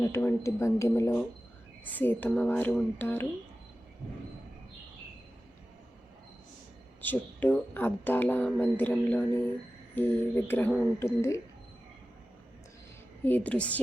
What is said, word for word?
అటువంటి భంగిమలో సీతమ్మ వారు ఉంటారు. చుట్టూ అద్దాల మందిరంలోని ఈ విగ్రహం ఉంటుంది. ఈ దృశ్యం